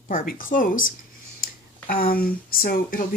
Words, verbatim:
Barbie clothes. Um, so it'll